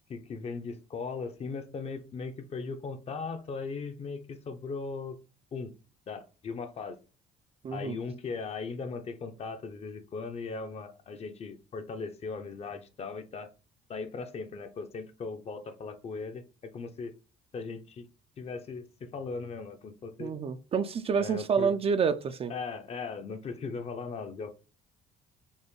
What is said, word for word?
que, que vem de escola, assim, mas também meio que perdi o contato, aí meio que sobrou um, tá, de uma fase. Aí Uhum. um que é- ainda mantém contato de vez em quando e é uma, a gente fortaleceu a amizade e tal, e tá, tá aí pra sempre, né? Quando- Sempre que eu volto a falar com ele, é como se, se a gente tivesse se falando mesmo, é como se fosse, Uhum. Como se estivessem é, se falando por, direto, assim. é, é, não precisa falar nada,